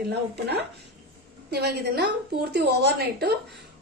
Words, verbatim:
ಇಲ್ಲ ಉಪ್ಪುನ. ಇವಾಗ ಇದನ್ನ ಪೂರ್ತಿ ಓವರ್ ನೈಟ್